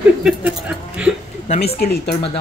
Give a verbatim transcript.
Na-miss Kilator, madam.